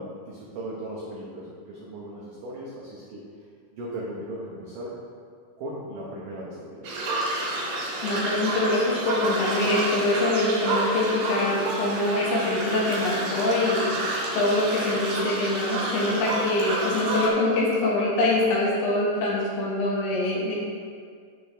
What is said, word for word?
disfrutado de todas las películas, porque son muy buenas historias, así es que yo te recomiendo empezar con la primera de esta película. Muchas gracias por contarme todo eso de cómo explicar cómo esa película me marcó y todo lo que sentí de que no se nota que esa es como que es tu favorita y sabes todo el trasfondo de, de